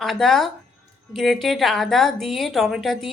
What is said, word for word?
আদা গ্রেটেড আদা দিয়ে টমেটো দিয়ে